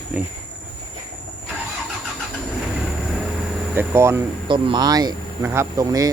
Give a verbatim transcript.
นี่แต่ก่อนต้นไม้นะครับตรงนี้